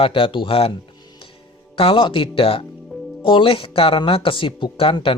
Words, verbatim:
pada Tuhan. Kalau tidak, oleh karena kesibukan dan